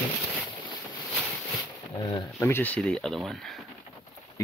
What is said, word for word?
Uh, let me just see the other one.